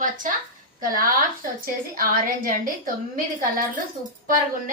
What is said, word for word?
పచ్చ, లాస్ట్ వచ్చేసి ఆరెంజ్ అండి. తొమ్మిది కలర్లు సూపర్ గా ఉన్నాయి.